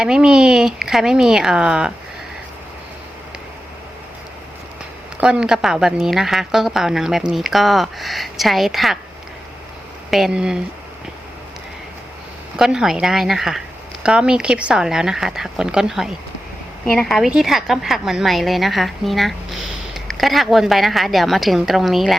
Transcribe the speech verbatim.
ใครไม่มีใครไม่มีเอ่อก้นกระเป๋าแบบนี้นะคะก้นกระเป๋าหนังแบบนี้ก็ใช้ถักเป็นก้นหอยได้นะคะก็มีคลิปสอนแล้วนะคะถักก้นก้นหอยนี่นะคะวิธีถักก็ถักเหมือนใหม่เลยนะคะนี่นะก็ถักวนไปนะคะเดี๋ยวมาถึงตรงนี้แล้ว